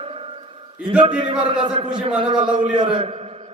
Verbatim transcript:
ঈদত দিবার কাছে খুশি মানে ভালো বলি ওরে